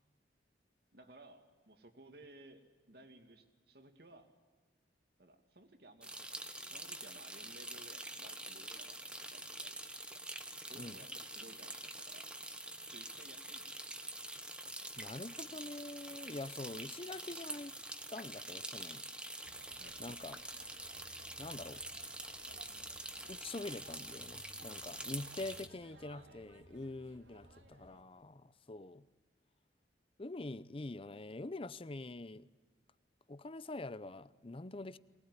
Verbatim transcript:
だからもうそこでダイビングした時はただその時はあんまりその時はまあよんメートルぐらいまあ半分ぐらいはそれがやっぱすごいからだから一回やってみる。なるほどね。いやそう石垣島行ったんだけどそのなんかなんだろう行きそびれたんだよね。なんか日程的に行けなくてうーんってなっちゃったからそう海いいよね。海の趣味お金さえあれば何でもでき